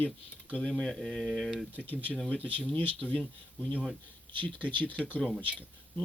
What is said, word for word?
коли ми е, таким чином виточимо ніж, то він, у нього чітка-чітка кромочка.